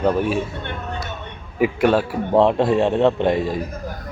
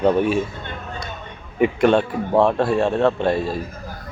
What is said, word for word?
ਬਈ ਇਹ ਇੱਕ ਲੱਖ ਬਾਹਠ ਹਜ਼ਾਰ ਦਾ ਪ੍ਰਾਈਜ਼ ਹੈ ਜੀ।